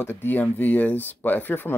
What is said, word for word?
what the D M V is, but if you're from